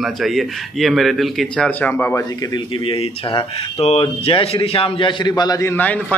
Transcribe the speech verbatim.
चाहिए। ये मेरे दिल की इच्छा, श्याम बाबा जी के दिल की भी यही इच्छा है। तो जय श्री श्याम, जय श्री बालाजी। नाइन